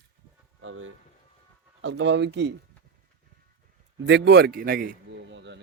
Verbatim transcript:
পাবে হালকা পাবে কি দেখবো আর কি নাকি?